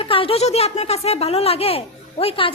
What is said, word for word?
কাজটা যদি আপনার কাছে ভালো লাগে ওই কাজ